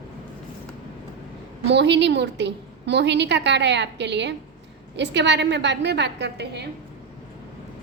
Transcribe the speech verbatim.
मोहिनी मूर्ति, मोहिनी का कार्ड है आपके लिए, इसके बारे में बाद में बात करते हैं।